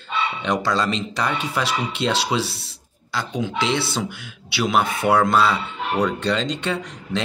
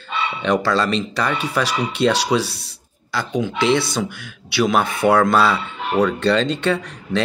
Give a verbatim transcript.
É o parlamentar que faz com que as coisas aconteçam de uma forma orgânica, né?